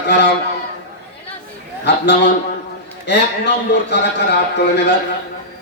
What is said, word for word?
কারা হাত নামান। এক নম্বর কারা কারা হাত তোলেন এবার।